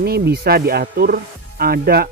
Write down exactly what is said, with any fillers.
Ini bisa diatur, ada